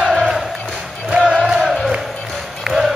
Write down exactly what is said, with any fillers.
(no speech)